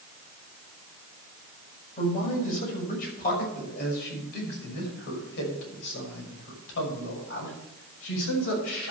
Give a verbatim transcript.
Her mind is such a rich pocket that as she digs in it, her head to the side and her tongue well out, she sends up